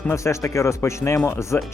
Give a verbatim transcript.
Ми все ж таки розпочнемо з